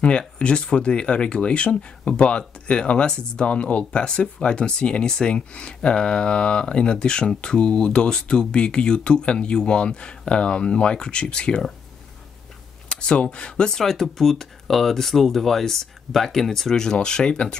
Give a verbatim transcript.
Yeah, just for the uh, regulation, but uh, unless it's done all passive, I don't see anything uh, in addition to those two big U two and U one um, microchips here. So let's try to put uh, this little device back in its original shape and